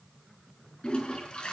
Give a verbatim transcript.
(no speech)